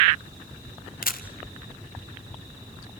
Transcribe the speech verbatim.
(no speech)